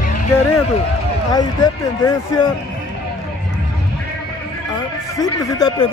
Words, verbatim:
querendo a independência, a simples independência